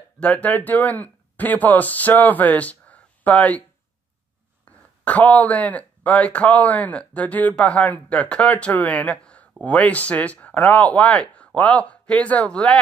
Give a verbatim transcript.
that they're doing people a service by calling by calling the dude behind the curtain racist and alt-right. Well, he's a left.